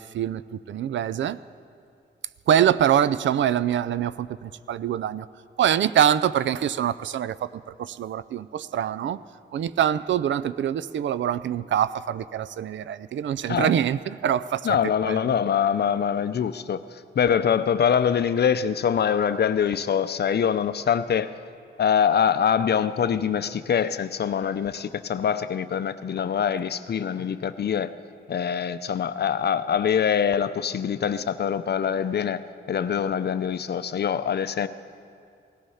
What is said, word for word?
film è tutto in inglese. Quella per ora, diciamo, è la mia, la mia fonte principale di guadagno. Poi ogni tanto, perché anche io sono una persona che ha fatto un percorso lavorativo un po' strano, ogni tanto durante il periodo estivo lavoro anche in un caffè a fare dichiarazioni dei redditi, che non c'entra ah. niente, però faccio no, anche no, no, no, no, ma, ma, ma, ma è giusto. Beh, per, per, parlando dell'inglese, insomma, è una grande risorsa. Io, nonostante eh, abbia un po' di dimestichezza, insomma, una dimestichezza base che mi permette di lavorare, di esprimermi, di capire, Eh, insomma, a, a, avere la possibilità di saperlo parlare bene è davvero una grande risorsa. Io, ad esempio,